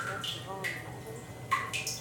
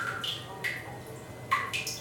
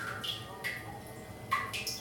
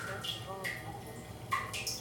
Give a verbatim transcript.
(no speech)